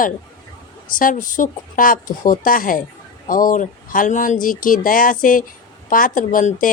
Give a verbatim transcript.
सर्व सुख प्राप्त होता है और हनुमान जी की दया से पात्र बनते